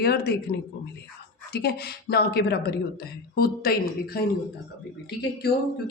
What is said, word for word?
Layer देखने को मिलेगा, ठीक है, ना के बराबर ही होता है, होता ही नहीं, लिखा ही नहीं होता कभी भी, ठीक है। क्यों? क्योंकि